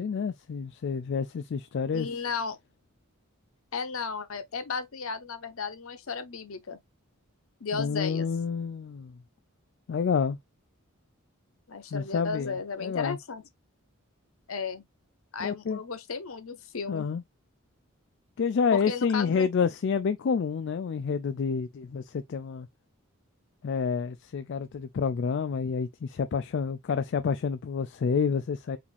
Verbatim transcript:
Né? Se você vesse essa história... Não, é não. É, é baseado, na verdade, numa história bíblica de Oséias. Hum, legal. A história de Oséias. É bem legal. Interessante. É. Aí eu, eu gostei muito do filme. Uhum. Porque já Porque esse enredo caso... assim é bem comum, né? Um enredo de, de você ter uma... É, ser garota de programa e aí se apaixona, o cara se apaixona por você e você sai